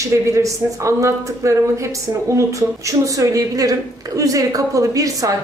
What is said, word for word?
geçirebilirsiniz. Anlattıklarımın hepsini unutun. Şunu söyleyebilirim. Üzeri kapalı bir saat